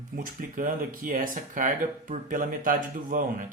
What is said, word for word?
multiplicando aqui essa carga por, pela metade do vão, né?